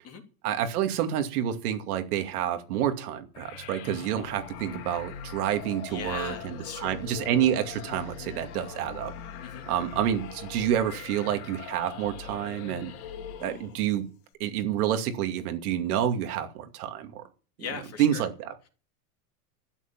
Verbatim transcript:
I I feel like sometimes people think, like, they have more time perhaps, right? 'Cause you don't have to think about driving to work and the Yes. time just any extra time, let's say, that does add up. Mhm. Um, I mean, d do you ever feel like you have more time, and, uh, do you e even realistically even, do you know you have more time or, you Yeah, know, for things sure. like that?